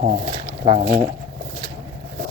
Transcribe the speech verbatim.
อ๋อหลังนี้